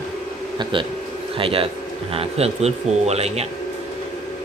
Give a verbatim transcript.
ถ้าเกิดใครจะหาเครื่องฟื้นฟูอะไรเงี้ย